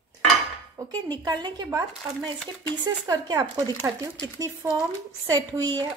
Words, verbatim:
okay, निकालने के बाद अब मैं इसके पीसेस करके आपको दिखाती हूँ कितनी फर्म सेट हुई है